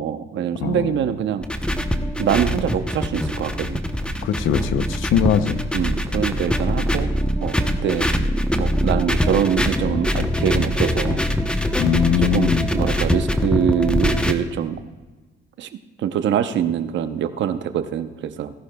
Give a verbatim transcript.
어, 왜냐면 삼백이면은 그냥 나는 혼자 먹고 살 수 있을 것 같거든. 그렇지 그렇지 그렇지 충분하지. 음, 그러니까 일단 하고 어, 그때 뭐 나는 결혼 일정은 아직 계획이 못 돼서 음, 조금 뭐랄까 리스크를 좀, 좀 도전할 수 있는 그런 여건은 되거든. 그래서